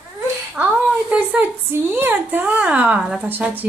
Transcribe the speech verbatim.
Ai, tadinha, tá? Ela tá chatinha.